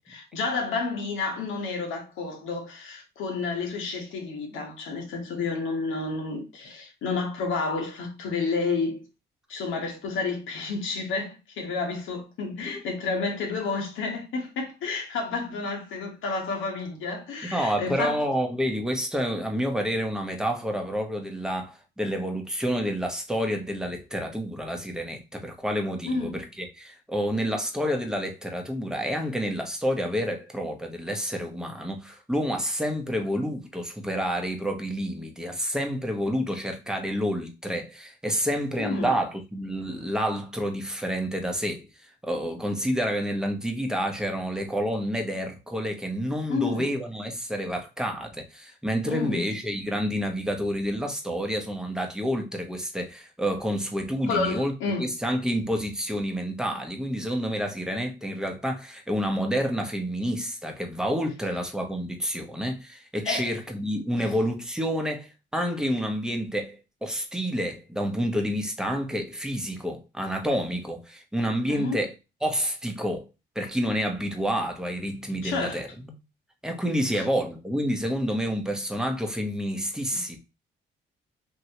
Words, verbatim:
Già da bambina non ero d'accordo con le sue scelte di vita, cioè nel senso che io non, non- non approvavo il fatto che lei, insomma, per sposare il principe, che aveva visto letteralmente due volte, abbandonasse tutta la sua famiglia. No, Infatti, però vedi, questo è a mio parere una metafora proprio della- dell'evoluzione della storia e della letteratura, la Sirenetta. Per quale motivo? mm, Perché oh, nella storia della letteratura e anche nella storia vera e propria dell'essere umano, l'uomo ha sempre voluto superare i propri limiti, ha sempre voluto cercare l'oltre, è sempre mm, andato sull'altro differente da sé. Oh, considera che nell'antichità c'erano le colonne d'Ercole che non mm, dovevano essere varcate, mentre mm. invece i grandi navigatori della storia sono andati oltre queste eh, consuetudini, Colo- oltre mm. queste anche imposizioni mentali. Quindi, secondo me, la Sirenetta in realtà è una moderna femminista che va oltre la sua condizione e Eh, cerca di un'evoluzione anche in un ambiente ostile da un punto di vista anche fisico, anatomico, un mhm, ambiente ostico per chi non è abituato ai ritmi della certo. Terra. E quindi si evolve. Quindi, secondo me, è un personaggio femministissimo.